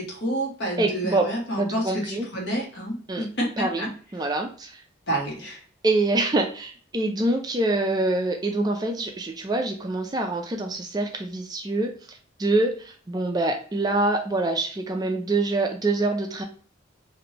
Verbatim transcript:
Métro, pas de Et bon, RER, peu pas tout importe ce que tu compris. prenais, hein. Mmh. Paris, voilà. Paris. Et et donc heu et donc en fait, je je tu vois, j'ai commencé à rentrer dans ce cercle vicieux de: «Bon, bah, là, voilà, je fais quand même deux jeu deux heures de tra»